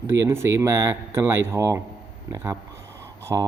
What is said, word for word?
เหรียญเสมาไกลทองนะครับขอ